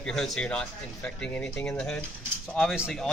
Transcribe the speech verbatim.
your hood so you're not infecting anything in the hood. So obviously all